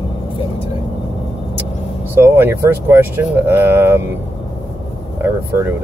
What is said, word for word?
family today? So on your first question, um, I refer to it